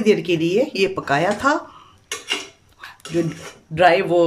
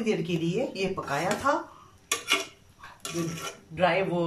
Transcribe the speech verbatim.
देर के लिए ये पकाया था, जो ड्राई वो